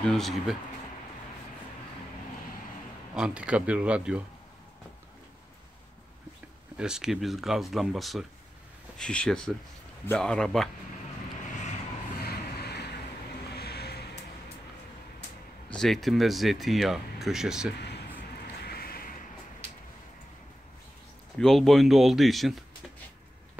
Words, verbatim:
Gördüğünüz gibi antika bir radyo. Eski bir gaz lambası şişesi ve araba. Zeytin ve zeytinyağı köşesi. Yol boyunda olduğu için